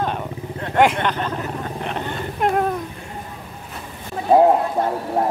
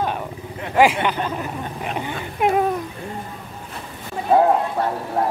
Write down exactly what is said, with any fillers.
Oh, balik lagi.